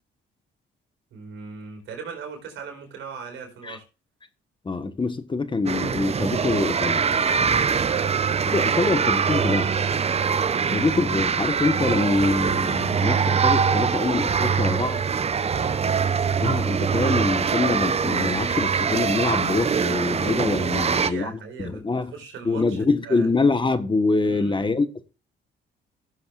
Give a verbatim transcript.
مم، تقريبا اول كاس عالم ممكن اوعى عليه ألفين وعشرة. اه ألفين وستة ده كان اللي خدته ايطاليا. ايطاليا مش بتكون كده. بتكون عارف انت لما مصر خدت ثلاثة أمم أفريقيا ورا بعض، اه انت فاهم لما كنا بن- ما بنلعبش بس كنا بنلعب بروح وكده، وما هي بنلعبش حقيقة بت- اه بتخش الماتش ومجهود انت. في الملعب مم. والعيال